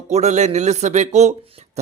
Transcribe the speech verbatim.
ಕೂಡಲೇ ನಿಲ್ಲಿಸಬೇಕು.